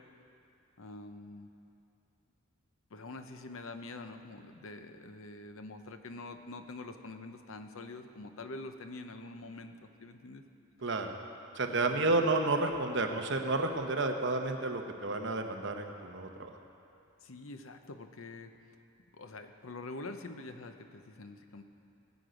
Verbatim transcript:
Um, pues aún así sí me da miedo, ¿no? Como de, de demostrar que no, no tengo los conocimientos tan sólidos como tal vez los tenía en algún momento, ¿sí me entiendes? Claro. O sea, te da miedo no no responder, no ser no responder adecuadamente a lo que te van a demandar en tu nuevo trabajo. Sí, exacto, porque, o sea, por lo regular siempre ya sabes que te dicen así como